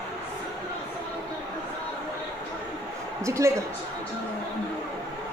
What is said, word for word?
जिंकले का